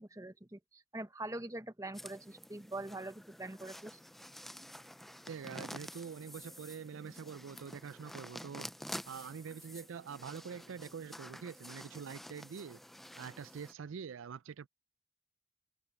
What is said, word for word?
বসে রয়েছি তুই। মানে ভালো কিছু একটা প্ল্যান করেছিস, প্লিজ বল ভালো কিছু প্ল্যান করেছিস। দেখ, আহ, যেহেতু অনেক বছর পরে মেলামেশা করবো তো দেখাশোনা করবো তো আহ, আমি ভেবেছি যে একটা আহ, ভালো করে একটা ডেকোরেশন করবো, ঠিক আছে, মানে কিছু লাইট টাইট দিয়ে আর একটা স্টেজ সাজিয়ে আহ, ভাবছি একটা